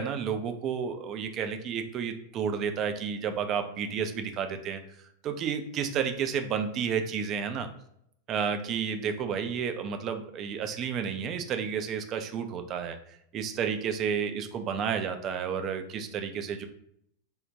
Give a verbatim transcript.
है ना, लोगों को ये कह लें कि एक तो ये तोड़ देता है कि जब अगर आप बीटीएस भी दिखा देते हैं, तो कि किस तरीके से बनती है चीज़ें, है ना? अ, कि देखो भाई ये मतलब ये असली में नहीं है, इस तरीके से इसका शूट होता है, इस तरीके से इसको बनाया जाता है और किस तरीके से जो